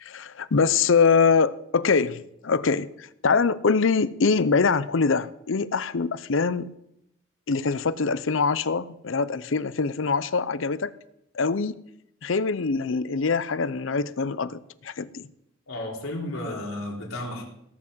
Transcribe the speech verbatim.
بس آه، اوكي اوكي تعال نقول لي ايه بعيدا عن كل ده، ايه احلى الافلام اللي كانت في فتره ألفين وعشرة من لغايه ألفين ألفين ألفين وعشرة عجبتك قوي، غير ال- اللي هي حاجه من نوعيه ابراهيم الابيض والحاجات دي. اه فيلم آه، بتاع